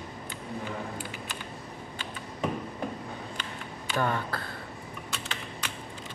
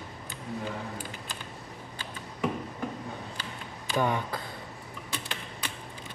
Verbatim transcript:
Так.